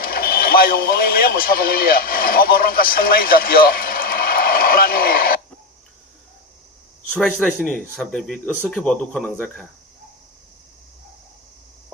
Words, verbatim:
मायं बंगलिया मुसा बंगलिया अबरं का संनाय जातीय प्राणी सुराय सुरायसिनि साबदेबिक असोखे बदुखा नांजाखा